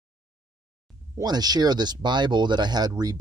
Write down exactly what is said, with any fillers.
I want to share this Bible that I had read